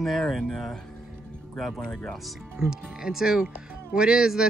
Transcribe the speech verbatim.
there and uh, grab one of the grouse. And so what is the